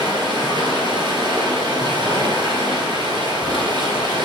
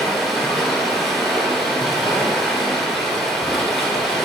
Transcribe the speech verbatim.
(no speech)